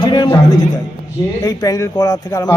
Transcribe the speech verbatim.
দিনের মধ্যে এই প্যান্ডেল করা থেকে আরম্ভ